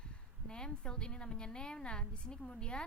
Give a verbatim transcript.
name, field ini namanya name. Nah, di sini kemudian